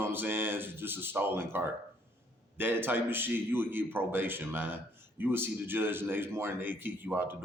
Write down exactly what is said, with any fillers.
know what I'm saying? It's just a stolen car. That type of shit, you would get probation, man. You would see the judge the next morning, they kick you out the door.